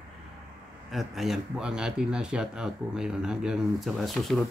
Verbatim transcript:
At ayan po ang ating na shoutout po ngayon. Hanggang sa susunod